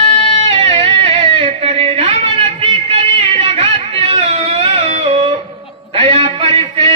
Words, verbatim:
तरी रावणाची करी रघात्यो दया परिसे